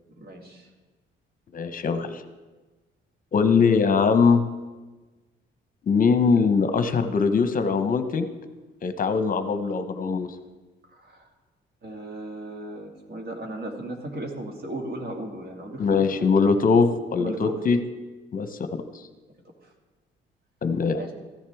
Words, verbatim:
ماشي. ماشي يا معلم. قول لي يا عم، مين اشهر بروديوسر او منتج اتعاون مع بابلو او مروان موسى؟ آه، اسمه ايه ده؟ انا انا أنا فاكر اسمه، بس قول قول هقوله يعني، اقول ماشي، مولوتوف ولا مولوتوف. توتي؟ بس خلاص. فنان.